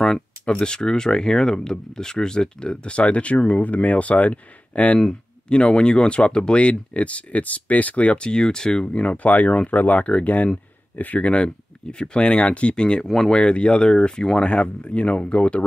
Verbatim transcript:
front of the screws right here, the, the, the screws that the, the side that you remove, the male side. And you know, when you go and swap the blade, it's it's basically up to you to, you know, apply your own thread locker again. If you're gonna, if you're planning on keeping it one way or the other, if you want to have, you know, go with the